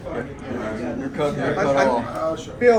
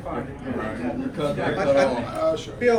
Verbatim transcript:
You're cut, you're cut off.